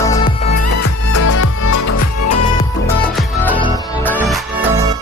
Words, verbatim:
(no speech)